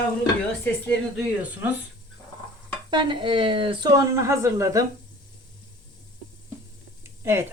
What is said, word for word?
Kavruluyor. Seslerini duyuyorsunuz. Ben e, soğanını hazırladım. Evet,